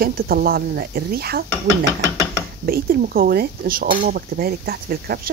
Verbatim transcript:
عشان تطلع لنا الريحه والنكهه. بقيه المكونات ان شاء الله بكتبها لك تحت في الكابشن.